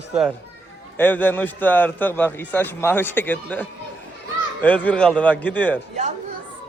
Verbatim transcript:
Evden uçtu artık, bak İsaç mavi ceketli. Özgür kaldı, bak gidiyor. Yalnız